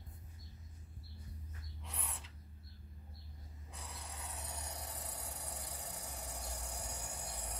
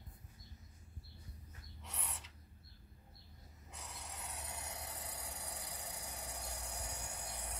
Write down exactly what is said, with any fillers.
(no speech)